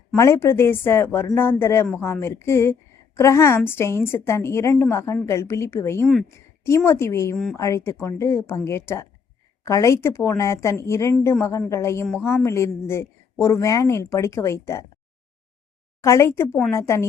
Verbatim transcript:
மலைப்பிரதேச வருடாந்தர முகாமிற்கு Graham stains தன் இரண்டு மகன்கள் பிலிப்புவையும் தீமோத்தேயுவையும் அழைத்து கொண்டு பங்கேற்றார். களைத்து போன தன் இரண்டு மகன்களையும் முகாமிலிருந்து ஒரு வேனில் படிக்க வைத்தார். களைத்து போன தன்